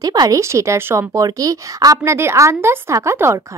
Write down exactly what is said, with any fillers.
পারে সেটার সম্পর্কে আপনাদের আন্দাজ থাকা দরকার।